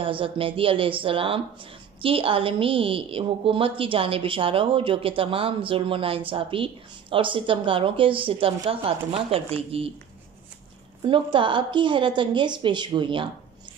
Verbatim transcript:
हज़रत मेहदी अलैहिस्सलाम की आलमी हुकूमत की जानिब इशारा हो, जो कि तमाम जुल्म नाइंसाफ़ी और सितमगारों के सितम का खात्मा कर देगी। नुक्ता: आपकी हैरत अंगेज़ पेशगोइयाँ।